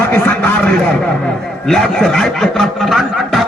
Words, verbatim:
Pakistan left से right की तरफ